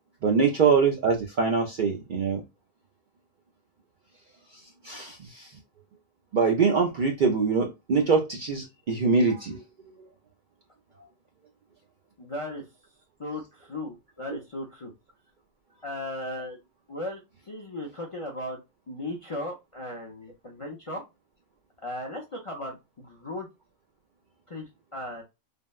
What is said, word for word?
But nature always has the final say, you know. By being unpredictable, you know, nature teaches humility. That is so true. That is so true. Uh, well, since we're talking about nature and adventure, uh, let's talk about road trip uh,